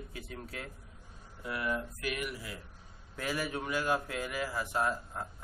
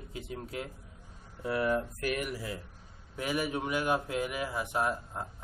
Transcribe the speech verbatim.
किस्म के फेल है। पहले जुमले का फेल है हसा